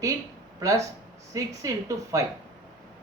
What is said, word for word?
eighteen plus six into five.